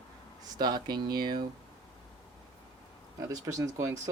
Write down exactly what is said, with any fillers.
stalking you. Now this person's going so